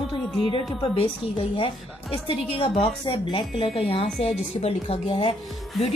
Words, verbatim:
तो ये ग्लिटर के ऊपर बेस की गई है। इस तरीके का बॉक्स है, ब्लैक कलर का यहाँ से है, जिसके ऊपर लिखा गया है ब्यूटी